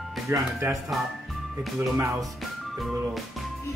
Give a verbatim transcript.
If you're on a desktop, hit the little mouse, the little